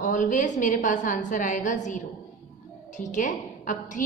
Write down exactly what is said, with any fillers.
Always मेरे पास answer आएगा zero. ठीक है, अब थ्री